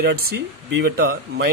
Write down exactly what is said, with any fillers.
C B vector minus